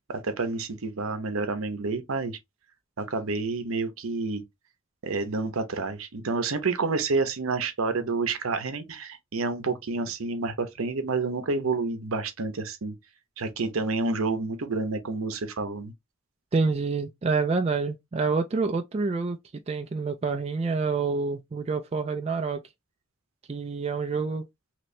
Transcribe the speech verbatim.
até para me incentivar a melhorar meu inglês, mas acabei meio que é, dando para trás. Então eu sempre comecei assim na história do Skyrim e é um pouquinho assim mais para frente, mas eu nunca evoluí bastante assim, já que também é um jogo muito grande, né, como você falou, né? Entendi. É verdade. É outro, outro jogo que tem aqui no meu carrinho é o God of War Ragnarok, que é um jogo